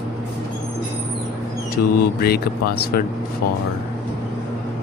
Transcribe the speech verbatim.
To break a password for